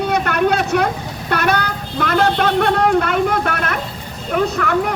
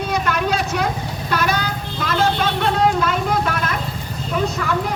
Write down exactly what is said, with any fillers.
দাঁড়িয়ে আছেন তারা মানববন্ধনের লাইনে দাঁড়ান। এই সামনে